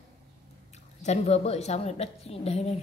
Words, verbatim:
Dân vừa bơi xong rồi đất đầy lên.